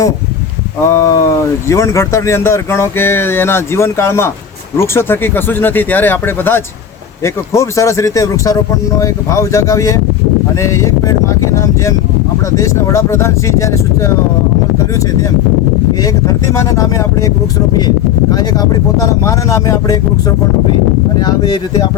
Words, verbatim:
જીવન ઘડતરની અંદર ગણો કે એના જીવનકાળમાં વૃક્ષો થકી કશું જ નથી, ત્યારે આપણે બધા જ એક ખૂબ સરસ રીતે વૃક્ષારોપણનો એક ભાવ જગાવીએ અને એક પેડ માં કે નામ જેમ આપણા દેશના વડાપ્રધાન શ્રી જ્યારે અમલ કર્યું છે તેમ કે એક ધરતીમાના નામે આપણે એક વૃક્ષ રોપીએ, એક આપણી પોતાના માના નામે આપણે એક વૃક્ષ રોપણ રોપીએ અને આવી રીતે આપણે